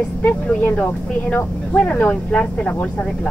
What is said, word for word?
esté fluyendo oxígeno, puede no inflarse la bolsa de plástico.